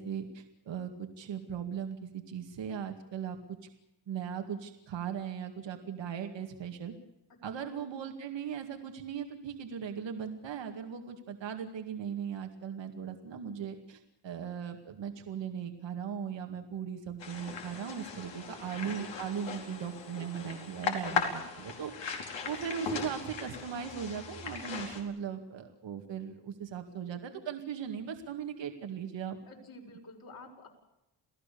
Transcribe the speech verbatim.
से अ, कुछ प्रॉब्लम किसी चीज़ से या आजकल आप कुछ नया कुछ खा रहे हैं या कुछ आपकी डाइट है स्पेशल, अगर वो बोलते हैं नहीं ऐसा कुछ नहीं है तो ठीक है जो रेगुलर बनता है, अगर वो कुछ बता देते हैं कि नहीं, नहीं आजकल मैं थोड़ा-सा ना मुझे अ, मैं छोले नहीं खा रहा हूँ या मैं पूरी सब्ज़ी नहीं खा रहा हूँ, इस तरीके का आलू आलू में भी डॉक्टर ने मना किया है डायबिटीज़ के लिए, तो वो फिर उस हिसाब से कस्टमाइज़ हो जाता है ना तो मतलब अ, वो फिर उस हिसाब से हो जाता है, तो कन्फ्यूज़न नहीं बस कम्युनिकेट कर लीजिए आप। अ, जी, बिल्कुल, तो आप